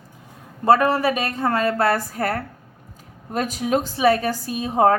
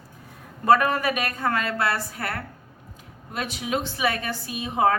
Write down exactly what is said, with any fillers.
bottom of the deck हमारे पास है which looks like a sea horse